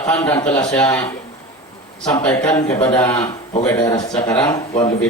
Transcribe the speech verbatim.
Dan telah saya sampaikan kepada pegawai daerah Cikarang kurang lebih